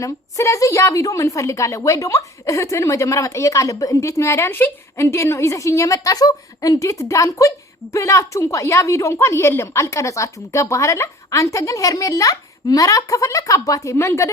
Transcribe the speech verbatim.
ስለዚህ ያ ቪዲዮ ምን ፈልጋለ ወይ ደግሞ እህትን መጀመሪያ መጠየቅ አለበት እንዴት ነው ያዳንሽኝ እንዴት ነው ይዘሽኝ የመጣሽው እንዴት ዳንኩኝ ብላችሁ እንኳን ያ ቪዲዮ እንኳን የለም አልቀረጻችሁም ገባህ አይደለ አንተ ግን ሄርሜላን መራቅ ከፈለክ አባቴ መንገድ